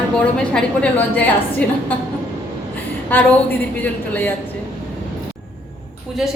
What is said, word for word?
গরমে শাড়ি পরে লজ্জায় আসছে না, আর ও দিদির পিছনে চলে যাচ্ছে। পুজো